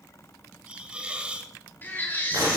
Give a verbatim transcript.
(no speech)